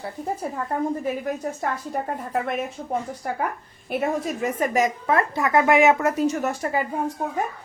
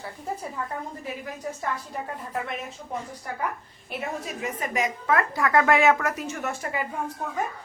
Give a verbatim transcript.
ঠিক আছে। ঢাকার মধ্যে ডেলিভারি চার্জটা আশি টাকা, ঢাকার বাইরে একশো পঞ্চাশ টাকা। এটা হচ্ছে ড্রেসের ব্যাক পার্ট। ঢাকার বাইরে আপনারা তিনশো দশ টাকা অ্যাডভান্স করবেন।